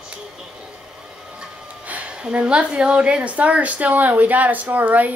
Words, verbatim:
And then left it the whole day, and the starter's still in. We got a store right here.